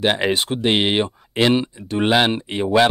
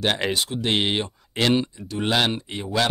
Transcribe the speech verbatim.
da ay isku dayayo in dulaan iyo